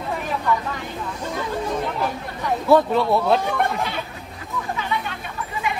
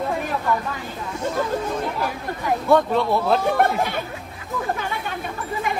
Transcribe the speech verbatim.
โคตรกลัวโอ้เบิร์ด